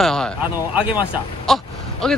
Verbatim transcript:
はいはい。あの、あげました。あ、あげ